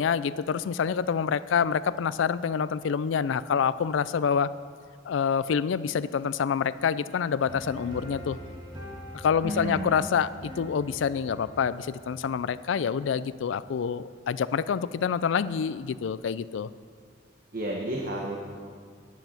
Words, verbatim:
Ya gitu, terus misalnya ketemu mereka, mereka penasaran pengen nonton filmnya. Nah kalau aku merasa bahwa uh, filmnya bisa ditonton sama mereka gitu kan, ada batasan umurnya tuh. Kalau misalnya aku rasa itu oh bisa nih, nggak apa-apa, bisa ditonton sama mereka, ya udah gitu, aku ajak mereka untuk kita nonton lagi gitu, kayak gitu. Iya, jadi tahu